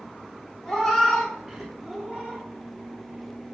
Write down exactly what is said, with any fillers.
(no speech)